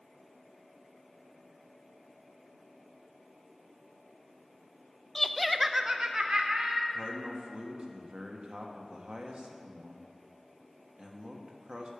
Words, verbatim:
Cardinal flew to the very top of the highest thorn and looked across